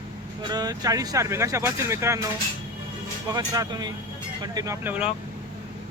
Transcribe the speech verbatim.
तर चाळीस चार रुपये कशा बसतील मित्रांनो, बघत राहा तुम्ही कंटिन्यू आपले ब्लॉग.